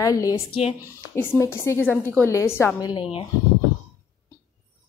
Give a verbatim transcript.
Less की हैं, इसमें किसी किस्म की कोई लेस शामिल नहीं है।